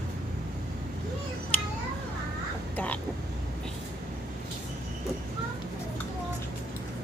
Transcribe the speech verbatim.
อากาศ